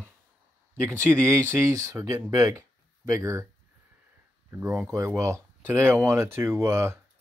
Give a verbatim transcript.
you can see the A Cs are getting big, bigger. They're growing quite well. Today I wanted to uh,